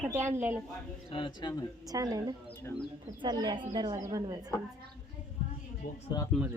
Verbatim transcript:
ते आणलेलं छान आहे छान आहे ना तर चाललंय असं दरवाजा बनवायचा बॉक्स आतमध्ये